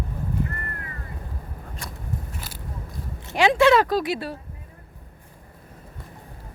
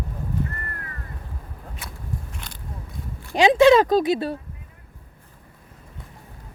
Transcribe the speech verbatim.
ಎಂತದ ಕೂಗಿದ್ದು?